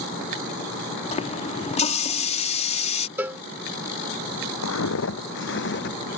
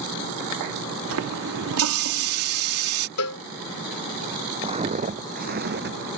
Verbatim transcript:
(no speech)